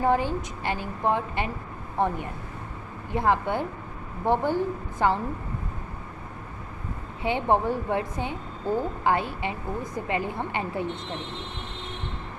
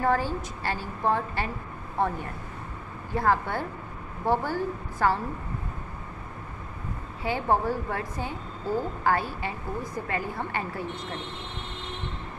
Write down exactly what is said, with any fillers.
Orange N inkpot and onion. यहाँ पर bubble sound है, बबल वर्ड्स हैं ओ आई एंड ओ, इससे पहले हम एन का यूज़ करेंगे।